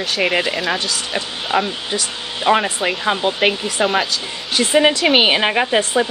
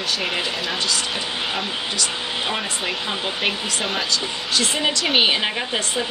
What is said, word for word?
appreciated, and I just, I'm just honestly humbled. Thank you so much. She sent it to me, and I got this slip